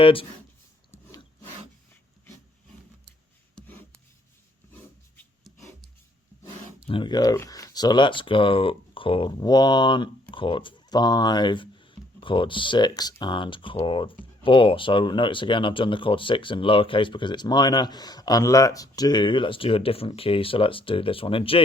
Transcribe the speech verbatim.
Good. There we go. So let's go chord one, chord five, chord six, and chord four. So notice again, I've done the chord six in lowercase because it's minor. And let's do, let's do a different key. So let's do this one in G.